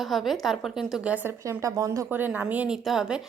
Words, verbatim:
হবে। তারপর কিন্তু গ্যাসের ফ্লেমটা বন্ধ করে নামিয়ে নিতে হবে।